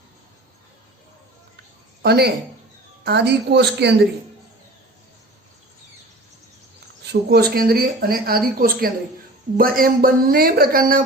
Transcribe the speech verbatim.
અને આદિકોષ કેન્દ્રી, સુકોષ કેન્દ્રી અને આદિકોષ કેન્દ્રી એમ બંને પ્રકારના